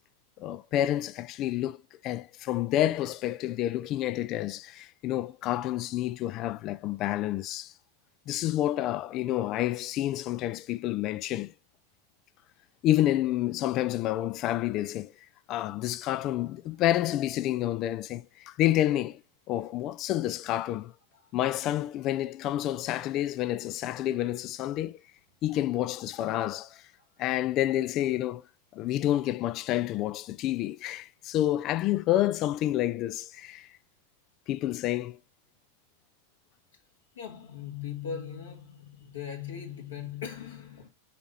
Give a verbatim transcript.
Uh, parents actually look at from their perspective, they're looking at it as, you know, cartoons need to have like a balance. This is what, uh, you know, I've seen sometimes people mention, even in sometimes in my own family, they'll say, uh, this cartoon, parents will be sitting down there and saying, they'll tell me, oh, what's in this cartoon? My son, when it comes on Saturdays, when it's a Saturday, when it's a Sunday, he can watch this for hours. And then they'll say, you know, we don't get much time to watch the T V. So have you heard something like this? People saying, Yeah, mm, people, you know, they actually depend